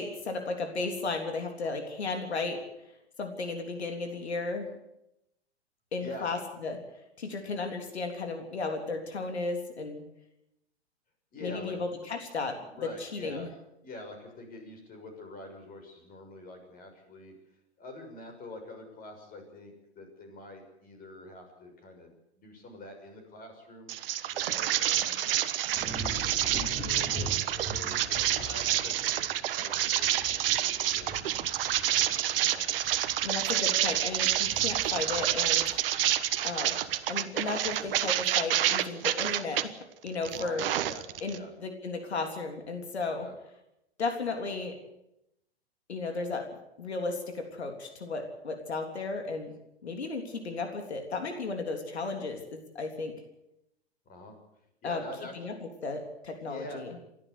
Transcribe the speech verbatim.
set up like a baseline where they have to like hand write something in the beginning of the year in yeah. class, the teacher can understand kind of, yeah, what their tone is and yeah, maybe like, be able to catch that, the right, cheating. Yeah. yeah, like if they get used to what their writer's voice is normally like naturally. Other than that, though, like other classes, I think that they might either have to kind of do some of that in the classroom. And that's a good point. I mean, you can't fight it, and, uh, I mean, imagine if they try to fight using the internet, you know, for in the in the classroom. And so, definitely, you know, there's that realistic approach to what what's out there, and maybe even keeping up with it. That might be one of those challenges. That's, I think, uh-huh. yeah, uh, keeping up with the technology. Yeah.